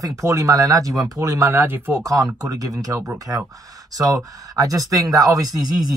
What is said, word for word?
I think Paulie Malignaggi, when Paulie Malignaggi fought Khan, could have given Kell Brook hell. So I just think that obviously it's easy